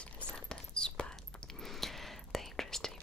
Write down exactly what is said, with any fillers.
in a sentence, but the interesting